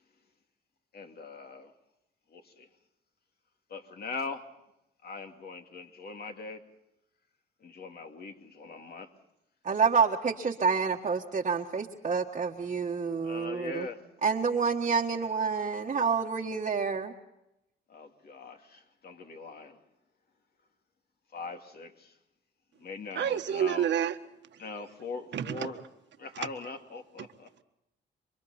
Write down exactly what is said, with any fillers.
and uh, we'll see. But for now, I am going to enjoy my day, enjoy my week, enjoy my month. I love all the pictures Diana posted on Facebook of you. Oh, yeah. And the one youngin' one. How old were you there? Oh, gosh. Don't get me lying. Five, six. Maybe no. I ain't seen no, none of that. No, four, four. I don't know.